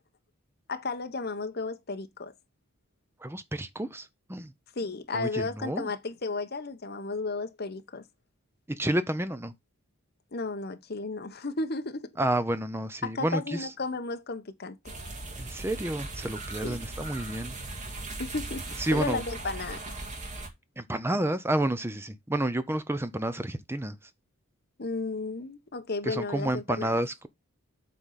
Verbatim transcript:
Acá los llamamos huevos pericos. ¿Huevos pericos? No. Sí, a los Oye, huevos con no. tomate y cebolla los llamamos huevos pericos. ¿Y chile también o no? No, no, chile no. Ah, bueno, no, sí. Acá Bueno, aquí casi no es... comemos con picante. En serio, se lo pierden, Sí. está muy bien. Sí, Solo las bueno, empanadas. empanadas. Ah, bueno, sí, sí, sí. Bueno, yo conozco las empanadas argentinas, Mm, ok, que son bueno, como las empanadas. empanadas, co-